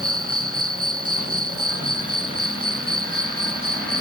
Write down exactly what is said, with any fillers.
(no speech)